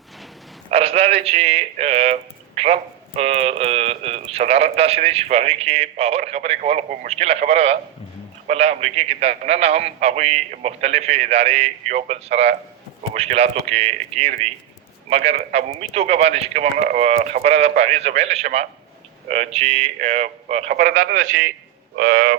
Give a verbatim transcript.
अर्जदाराची ट्रम्प صدارت داسې دی چې په هغې کې باور خبرې کول خو مشکله خبره ده. خپله امریکې کې دننه هم هغوی مختلفې ادارې یو بل سره په مشکلاتو کې ګیر دي، مګر عمومي توګه باندې چې کومه خبره ده په هغې زه ویلی شم چې خبره دا نه ده چې